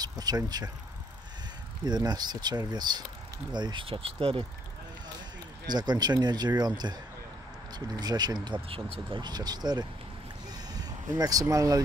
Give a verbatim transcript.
Rozpoczęcie jedenasty czerwiec dwadzieścia cztery, zakończenie dziewiąty, czyli wrzesień dwa tysiące dwudziesty czwarty i maksymalna